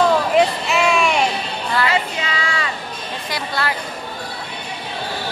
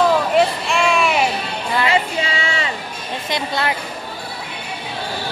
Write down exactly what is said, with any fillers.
S M. S M Clark.